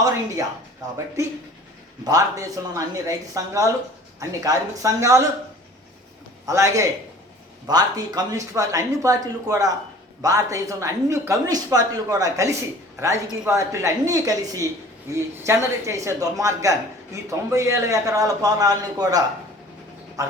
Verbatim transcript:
Our India. కాబట్టి భారతదేశంలోని అన్ని రైతు సంఘాలు, అన్ని కార్మిక సంఘాలు, అలాగే భారతీయ కమ్యూనిస్ట్ పార్టీ, అన్ని పార్టీలు కూడా, భారతదేశంలో అన్ని కమ్యూనిస్ట్ పార్టీలు కూడా కలిసి, రాజకీయ పార్టీలు అన్నీ కలిసి ఈ చంద్ర చేసే దుర్మార్గాన్ని, ఈ తొంభై ఏళ్ళ ఎకరాల పొలాన్ని కూడా ఆ